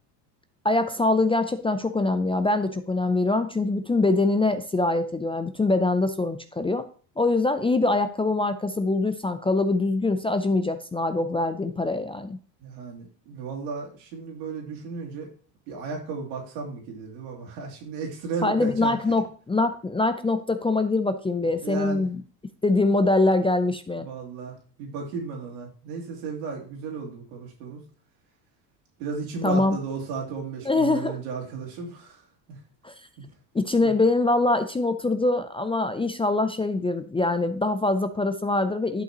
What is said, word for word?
Ayak sağlığı gerçekten çok önemli ya. Ben de çok önem veriyorum. Çünkü bütün bedenine sirayet ediyor. Yani bütün bedende sorun çıkarıyor. O yüzden iyi bir ayakkabı markası bulduysan, kalıbı düzgünse acımayacaksın abi o verdiğin paraya yani. Yani valla şimdi böyle düşününce bir ayakkabı baksam mı ki dedim ama şimdi ekstraya mı Sen de bir Nike, kaçak? nok- Nak- Nike nokta com'a gir bakayım bir. Yani Senin istediğin modeller gelmiş mi? valla bir bakayım ben ona. Neyse Sevda, güzel oldu bu konuştuğumuz. Biraz içim rahatladı Tamam. o saati on beş bin lira verince arkadaşım. İçine benim vallahi içim oturdu ama inşallah şeydir yani daha fazla parası vardır ve iyi